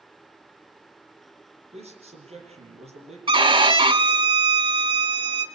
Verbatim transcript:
This subjection was the late